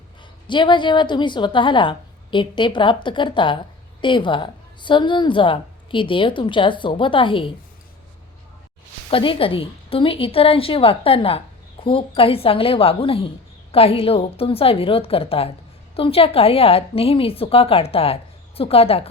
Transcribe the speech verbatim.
जेव्हा जेव्हा तुम्ही स्वतःला एकटे प्राप्त करता तेव्हा समजून जा की देव तुमच्या सोबत आहे. कधीकधी तुम्ही इतरांशी वागताना खूप काही चांगले वागूनही काही लोक तुमचा विरोध करतात. तुमच्या कार्यात नेहमी चुका काढतात, चुका दाखव